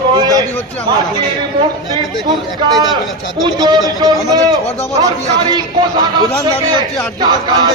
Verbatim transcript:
এই দাবি হচ্ছে আমরা একটাই দাবি না, চার দাবি। আমাদের ছয় দফা দাবি আছে। প্রধান দাবি হচ্ছে আর্থিক কাণ্ডে